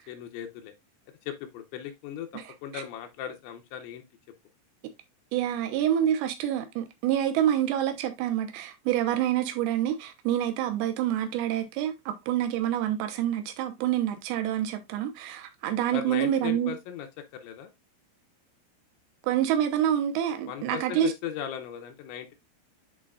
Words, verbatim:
Okay. నువ్వు చేద్దులే. అయితే చెప్పు ఇప్పుడు పెళ్ళికి ముందు తప్పకుండా మాట్లాడాల్సిన అంశాలు ఏంటి చెప్పు? ఇ యాహ్! ఏముంది ఫస్టు న్ నేనైతే మా ఇంట్లో వాళ్ళకి చెప్పా అనమాట. మీరెవరినైనా చూడండి, నేనైతే అబ్బాయితో మాట్లాడాకే అప్పుడు నాకేమన్నా ఒక పర్సెంట్ నచ్చితే అప్పుడు నేను నచ్చాడు అని చెప్తాను. ఆహ్, దానికి మరి ముందు మీరన్ తొంభై తొమ్మిది శాతం నచ్చక్కర్లేదా? కొంచెం ఏదన్నా ఉంటే ఒక నాకు శాతం అట్‌లీస్ట్ నచ్చితే చాలన్నావు గదా! అంటే తొంభై